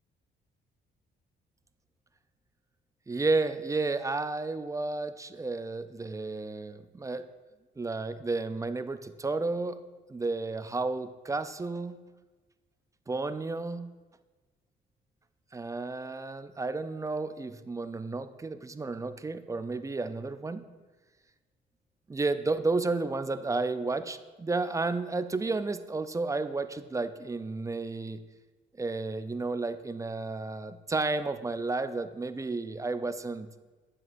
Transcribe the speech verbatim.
Yeah, yeah. I watch uh, the my, like the My Neighbor Totoro, the Howl Castle, Ponyo, and I don't know if Mononoke, the Princess Mononoke, or maybe another one. Yeah, th- those are the ones that I watch. Yeah, and uh, to be honest, also I watch it like in a, uh, you know, like in a time of my life that maybe I wasn't.